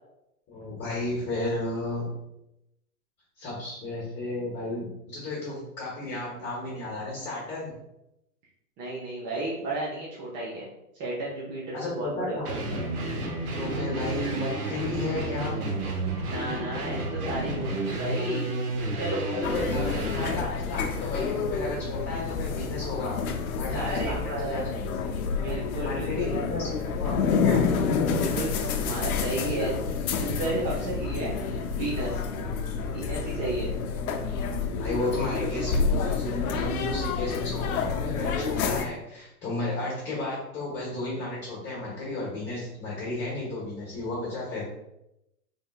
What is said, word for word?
तो भाई फिर अ, सबसे वैसे भाई मुझे तो एक तो काफी याद नाम भी नहीं याद आ रहा, सैटर्न। नहीं नहीं भाई, बड़ा नहीं है, छोटा ही है। सैटर्न जुपिटर से अच्छा बहुत छोटा बड़े सा होते हैं। है। तो फिर भाई मरकरी है क्या? ना ना, ऐसे तो सारी बोल दी भाई। चलो अब अच्छा अच्छा, तो भाई तो फिर अगर छोटा है तो फिर वीनस होगा। मरकरी अरे मानना चाहे तो। बिल्कुल मरकरी बिल्कुल। वीनस होगा। बिल्कुल तुम्हारा सही है। जुपिटर अब सही है। वीनस, वीनस ही सही है। भाई वो तो मैं गेस उसी गेस में सोच रहा था कि अगर छोटा है तो मर अर्थ के बाद तो बस दो ही प्लैनेट छोटे हैं, मरकरी और वीनस। मरकरी है नहीं तो वीनस ही हुआ बचा फिर।